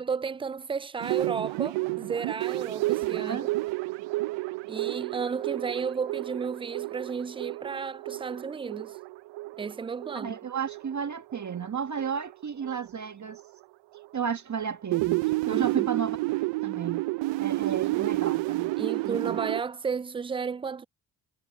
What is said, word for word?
tô tentando fechar a Europa, zerar a Europa esse ano. E ano que vem eu vou pedir meu visto pra gente ir para os Estados Unidos. Esse é meu plano. Ah, eu acho que vale a pena. Nova York e Las Vegas, eu acho que vale a pena. Eu já fui para Nova York também. É, é legal também. E por Nova York você sugere quanto